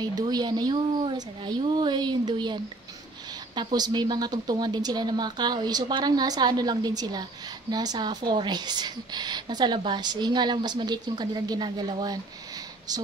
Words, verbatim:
May duyan, ayun, ayun, yung duyan. Tapos may mga tungtungan din sila ng mga kahoy. So parang nasa ano lang din sila, nasa forest, nasa labas. Yun nga lang mas maliit yung kanilang ginagalawan.